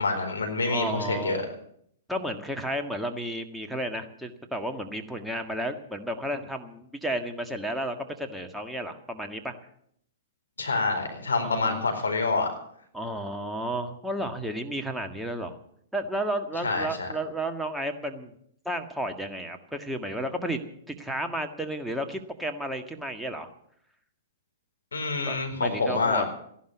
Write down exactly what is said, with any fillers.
มันมันไม่อ๋อมีพิเศษเยอะก็เหมือนคล้ายๆเหมือนเรามีมีเขาเลยกนะจะจะตอบว่าเหมือนมีผลงานมาแล้วเหมือนแบบเขาทำวิจัยหนึ่งมาเสร็จแล้วแล้วเราก็ไปเสนอเขาเนี่ยเหรอประมาณนี้ปะใช่อ๋ทำประมาณพอร์ตโฟอลิโออ่ะอ๋ออ๋อเหรอเดี๋ยวนี้มีขนาดนี้แล้วเหรอแล้วแล้วแล้วแล้วใช่แล้วใช่แล้วแล้วน้องไอซ์มันสร้างพอร์ตยังไงครับก็คือหมายถึงว่าเราก็ผลิตสินค้ามาตัวหนึ่งหรือเราคิดโปรแกรมอะไรขึ้นมาอย่างเงี้ยเหรออืมหขมายถึงองผมอ่ะเอาพอร์ต